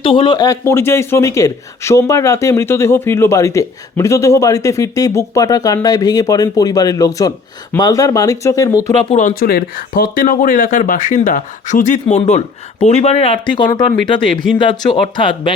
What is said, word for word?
মৃত্যু হলো এক পরিযায়ী শ্রমিকের। সোমবার রাতে মৃতদেহ ফিরল বাড়িতে। মৃতদেহ বাড়িতে ফিরতেই বুকপাটা কান্নায় ভেঙে পড়েন পরিবারের লোকজন। মালদার মানিকচকের মথুরাপুর অঞ্চলের ফত্তেনগর এলাকার বাসিন্দা সুজিত মণ্ডল পরিবারের আর্থিক অনটন মেটাতে ভিন রাজ্য অর্থাৎ